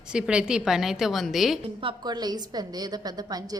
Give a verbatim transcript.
So ఇప్పుడైతే ఈ పని అయితే ఉంది. మినపప్పు కూడా లేసిపోయింది, ఏదో పెద్ద పని